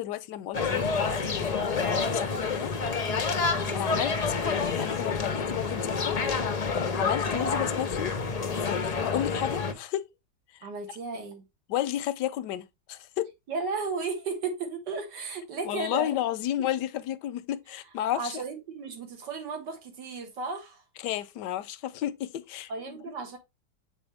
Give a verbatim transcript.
دلوقتي لما قلت لك عملت رز بسمتي. اقول لك حاجه، عملتيها ايه؟ والدي خاف ياكل منها. يا لهوي. ليه والله كده؟ العظيم والدي خاف ياكل منها، ما اعرفش. عشان انتي مش بتدخلي المطبخ كتير، صح؟ خاف، ما اعرفش خاف من ايه. او يمكن عشان